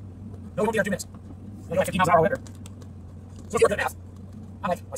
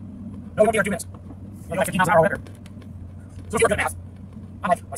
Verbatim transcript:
No, we won't be here in two minutes. You know, like fifteen miles an hour or whatever. So if you're good at math, I'm like, like